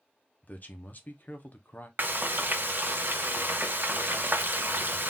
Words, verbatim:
that you must be careful to crack.